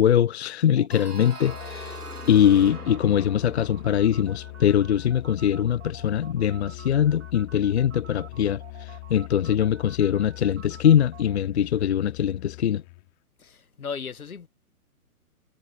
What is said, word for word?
huevos, literalmente. Y, y como decimos acá, son paradísimos. Pero yo sí me considero una persona demasiado inteligente para pelear. Entonces yo me considero una excelente esquina y me han dicho que soy una excelente esquina. No, y eso es